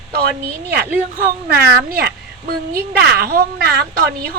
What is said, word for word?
ตอนนี้เนี่ยเรื่องห้องน้ำเนี่ยมึงยิ่งด่าห้องน้ำตอนนี้